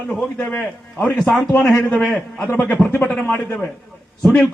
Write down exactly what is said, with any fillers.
ಹೋಗಿದ್ದೇವೆ, ಅವರಿಗೆ ಸಾಂತ್ವನ ಹೇಳಿದ್ದೇವೆ, ಅದರ ಬಗ್ಗೆ ಪ್ರತಿಭಟನೆ ಮಾಡಿದ್ದೇವೆ. ಸುನಿಲ್